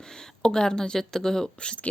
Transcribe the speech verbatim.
ogarnąć od tego wszystkiego